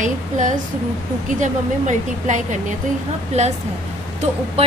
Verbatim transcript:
five plus root two की जब हमें मल्टीप्लाई करनी है तो यहाँ प्लस है तो ऊपर